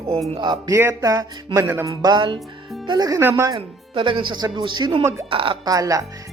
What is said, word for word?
o uh, piyeta, mananambal, talaga naman, talagang sasabi ko, sino mag-aakala